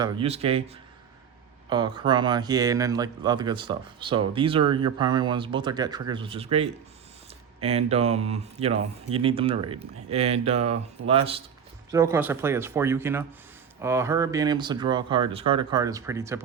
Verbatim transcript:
got Yusuke, uh, Kurama, Hiei, and then like a lot of good stuff. So these are your primary ones. Both are get triggers, which is great. And, um, you know, you need them to raid. And uh, last zero cost I play is for Yukina. Uh, her being able to draw a card, discard a card is pretty typical.